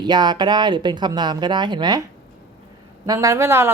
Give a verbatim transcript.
ยาก็ได้หรือเป็นคำนามก็ได้เห็นไหมดังนั้นเวลาเรา